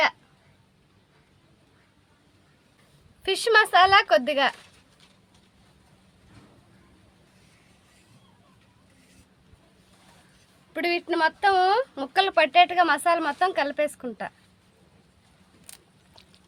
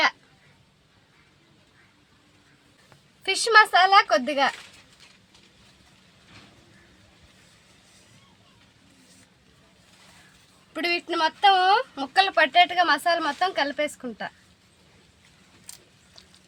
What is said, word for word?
Fish masala కొద్దిగా, ఇప్పుడు వీటిని మొత్తం ముక్కలు పట్టేట్టుగా మసాలా మొత్తం కలిపేసుకుంటా.